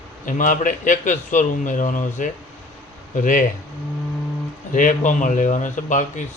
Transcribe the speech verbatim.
એમાં આપણે એક જ સ્વર ઉમેરવાનો છે રે રે કોમળ લેવાનો છે, બાકી